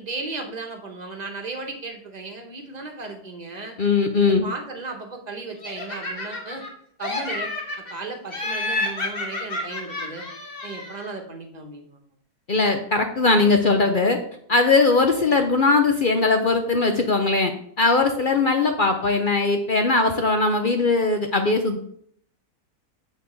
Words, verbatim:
டெய்லியும் அப்படிதாங்க பண்ணுவாங்க. நான் நெறைய வாட்டி கேட்டுருக்கேன். "ஏங்க வீட்ல தானக்கா இருக்கீங்க. ம், இந்த ம். பாத்திரம்லாம் அப்பப்போ கழுவி வச்சா என்ன?" அப்படின்னா, "அ கம்முனு இரு. நான் காலைல பத்து மணிலேருந்து மூணு மூணு வரைக்கும் எனக்கு டைம் இருக்குது. நீ எப்பனாலும் அத பண்ணிக்கலாம்." அப்படின்னுவாங்க. இல்ல கரெக்ட்டு தான் நீங்க சொல்றது. அது ஒரு சிலர் குணாதிசயங்கள பொறுத்துன்னு வச்சுக்கோங்களேன். அ ஒரு சிலர் மெல்ல பார்ப்போம். என்ன இப்ப என்ன அவசரம் நம்ம வீடு அப்படியே சுத்